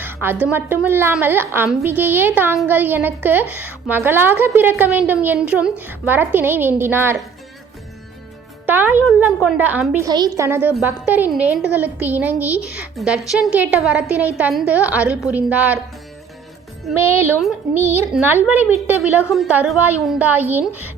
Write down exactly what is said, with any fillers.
அது மட்டுமில்லாமல் அம்பிகையே தாங்கள் எனக்கு மகளாக பிறக்க வேண்டும் என்றும் வரத்தினை வேண்டினார். தாயுள்ளம் கொண்ட அம்பிகை தனது பக்தரின் வேண்டுதலுக்கு இணங்கி தட்சன் கேட்ட வரத்தினை தந்து அருள் புரிந்தார். மேலும் நீர் நல்வழி விட்டு விலகும் தருவாய் உண்டாயின்